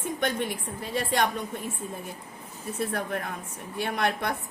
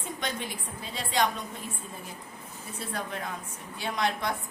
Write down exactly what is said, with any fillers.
Simple भी लिख सकते हैं जैसे आप लोगों को इजी लगे। This is our answer. ये हमारे पास